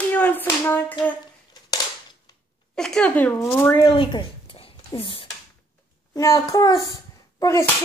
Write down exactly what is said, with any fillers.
here in Florida, it's gonna be really good. Now, of course, we're gonna see.